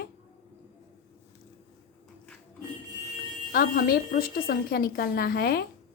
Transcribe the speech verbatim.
अब हमें पृष्ठ संख्या निकालना है।